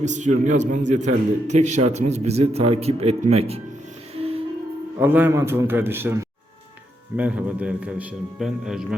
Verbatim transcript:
istiyorum yazmanız yeterli. Tek şartımız bizi takip etmek. Allah'a emanet olun kardeşlerim. Merhaba değerli kardeşlerim. Ben Ercüment